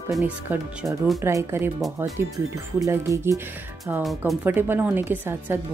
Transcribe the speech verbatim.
अपन skirt ज़रूर try करें, बहुत ही ब्यूटीफुल लगेगी। कंफर्टेबल होने के साथ साथ